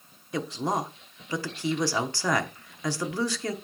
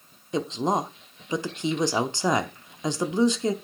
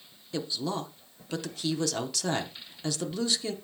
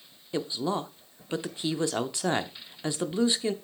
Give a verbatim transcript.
It was locked, but the key was outside. As the Blueskin